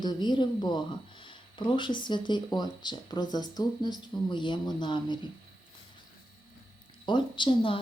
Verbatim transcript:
До віри в Бога прошу, святий Отче, про заступництво в моєму намірі. Отче наш,